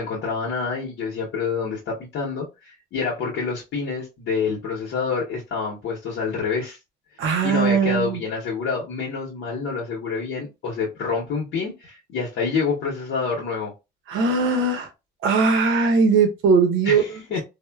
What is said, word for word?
encontraba nada y yo decía, pero ¿de dónde está pitando? Y era porque los pines del procesador estaban puestos al revés y no había quedado Ah, bien asegurado. Menos mal no lo aseguré bien o se rompe un pin y hasta ahí llegó procesador nuevo. ¡Ah! ¡Ay, de por Dios!